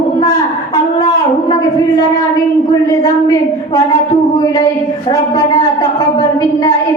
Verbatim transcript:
اللهم اغفر لنا من كل ذنب ونتوب إليك ربنا تقبل منا